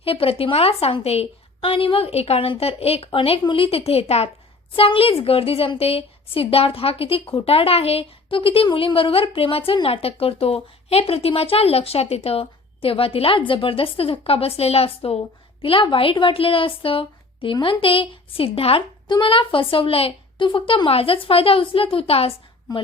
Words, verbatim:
हे प्रतिमाला सांगते आणि मग एकानंतर एक अनेक मुली तेथे येतात. चांगलीच गर्दी जमते. सिद्धार्थ हा किती खोटारडा आहे, तो किती मुलींबरोबर प्रेमाचं नाटक करतो हे प्रतिमाच्या लक्षात येतं. तेव्हा तिला जबरदस्त धक्का बसलेला असतो. तिला वाईट वाटलेलं असतं. ती म्हणते, सिद्धार्थ तू मला फसवलंय. तू फक्त माझाच फायदा उचलत होतास.